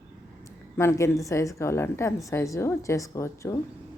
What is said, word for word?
మనకి ఎంత సైజు కావాలంటే అంత సైజు చేసుకోవచ్చు.